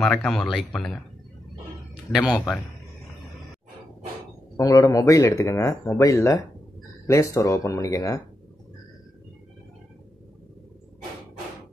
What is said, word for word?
மறக்காமல் ஒரு லைக் பண்ணுங்கள். டெமோவை பாருங்கள். உங்களோட மொபைல் எடுத்துக்கோங்க. மொபைலில் ப்ளே ஸ்டோர் ஓப்பன் பண்ணிக்கோங்க.